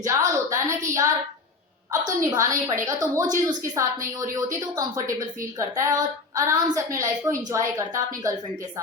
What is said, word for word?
जाल होता है ना कि यार अब तो निभाना ही पड़ेगा, तो वो चीज़ उसके साथ नहीं हो रही होती तो वो कंफर्टेबल फील करता है और आराम से अपने लाइफ को एंजॉय करता है अपनी गर्लफ्रेंड के साथ।